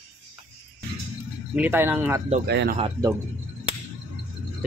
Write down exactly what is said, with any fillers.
Mili tayo ng hotdog. Ayan ang hotdog.